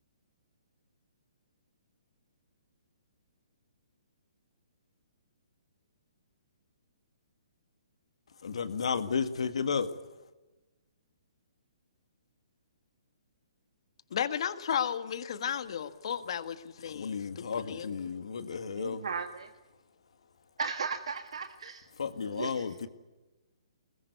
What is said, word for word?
I'm trying to dollar bitch pick it up. Baby, don't troll me because I don't give a fuck about what you saying. When he's talking to you, what the hell? Fuck me wrong with people.